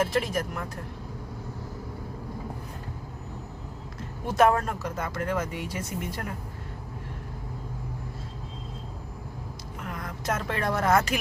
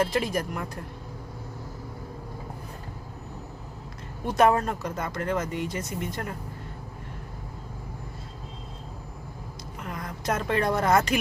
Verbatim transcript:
चढ़ी जात माथे उतावળ न करता આપણે રહેવા દઈએ જેસીબી છે ને આ ચાર પૈડા વાળા હાથી